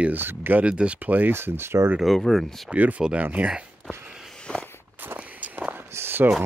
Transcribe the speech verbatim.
He has gutted this place and started over, and it's beautiful down here. So